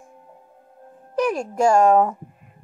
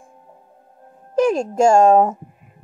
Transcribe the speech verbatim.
Here you go.